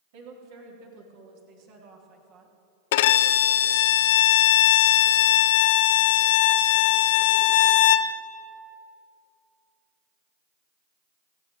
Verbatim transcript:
They looked very biblical as they set off, I thought.